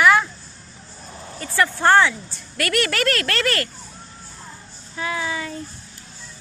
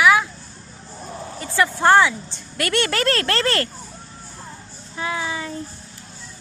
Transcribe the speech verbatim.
Ah, it's a fun. Baby, baby, baby. Hi.